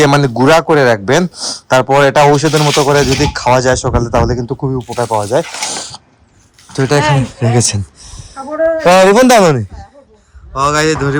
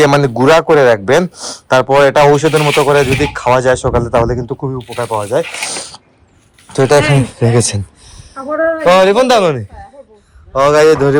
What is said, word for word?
মানে গুঁড়া করে রাখবেন। তারপর এটা ঔষধের মতো করে যদি খাওয়া যায় সকালে তাহলে কিন্তু খুবই উপকার পাওয়া যায়। তো এটা এখানে রেখেছেন রিবন দামনি ও গাইয়ে ধরে